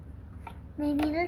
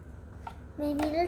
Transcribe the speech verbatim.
May little